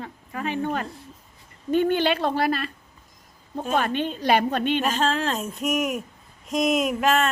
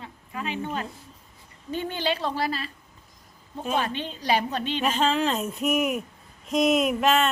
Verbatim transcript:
เขาให้นวดนี่นี่เล็กลงแล้วนะเมื่อก่อนนี่แหลมกว่านี่นะไหนที่ที่บ้าน